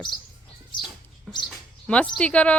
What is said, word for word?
મસ્તી કરો.